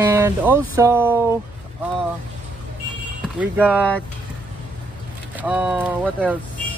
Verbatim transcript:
And also uh, we got uh, what else?